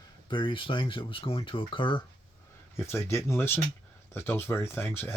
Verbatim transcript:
various things that was going to occur if they didn't listen, that those very things